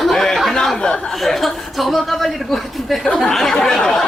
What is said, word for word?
네, 그냥 뭐. 네. 저만 까발리는 것 같은데요. 아니, 그래도.